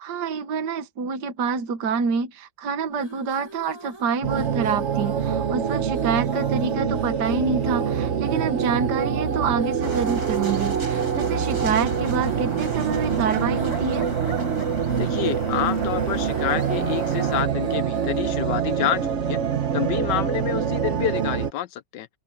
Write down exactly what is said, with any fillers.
हाँ, एक बार ना स्कूल के पास दुकान में खाना बदबूदार था और सफाई बहुत खराब थी। उस वक्त शिकायत का तरीका तो पता ही नहीं था, लेकिन अब जानकारी है तो आगे से जरूर करूंगी। वैसे शिकायत के बाद कितने समय में कार्रवाई होती है? देखिए, आमतौर पर शिकायत के एक से सात दिन के भीतर ही शुरुआती जांच होती है। गंभीर मामले में उसी दिन भी अधिकारी पहुंच सकते हैं।